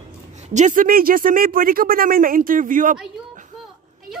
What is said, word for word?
Jessamine, Jessamine, pwede ka ba namin ma-interview? Ayoko! Ayoko!